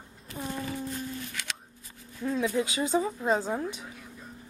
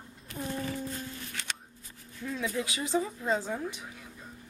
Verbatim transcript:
Um, the pictures of a present.